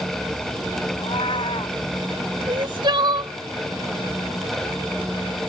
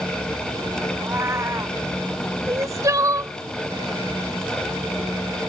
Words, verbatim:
Please stop.